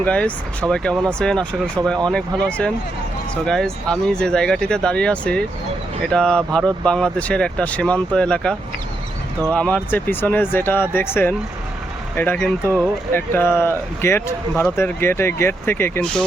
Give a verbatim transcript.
Guys সবাই কেমন আছেন? আশা করি সবাই অনেক ভালো আছেন। সো গাইস আমি যে জায়গাটিতে দাঁড়িয়ে আছি এটা ভারত বাংলাদেশের একটা সীমান্ত এলাকা। তো আমার যে পিছনে যেটা দেখছেন এটা কিন্তু একটা গেট, ভারতের গেট। এই গেট থেকে কিন্তু